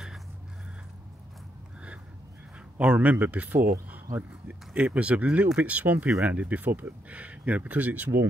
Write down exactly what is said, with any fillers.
I remember before, I, it was a little bit swampy around here before, but you know, because it's warm,